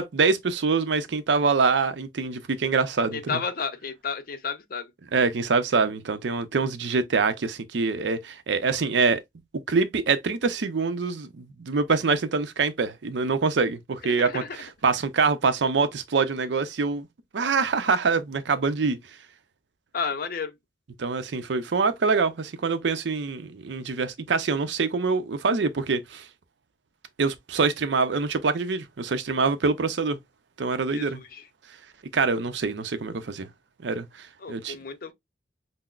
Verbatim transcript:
dez pessoas, mas quem tava lá entende porque que é engraçado. Quem, entendeu? tava, quem, tá, quem sabe, sabe. É, quem sabe, sabe. Então tem, um, tem uns de G T A aqui, assim, que é, é assim, é, o clipe é trinta segundos do meu personagem tentando ficar em pé. E não, não consegue, porque a, passa um carro, passa uma moto, explode um negócio e eu... Ah, me acabando de ir. Ah, maneiro. Então, assim, foi, foi uma época legal. Assim, quando eu penso em, em diversos... E, assim, eu não sei como eu, eu fazia, porque eu só streamava... Eu não tinha placa de vídeo. Eu só streamava pelo processador. Então, era doideira. E, cara, eu não sei. Não sei como é que eu fazia. Era... Oh, eu tinha... muita...